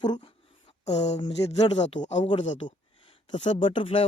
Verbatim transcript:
भरपूर म्हणजे जड जातो, अवघड जातो. तसं बटरफ्लाय